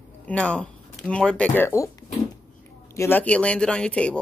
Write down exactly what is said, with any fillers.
No, more bigger. Oop. You're lucky it landed on your table.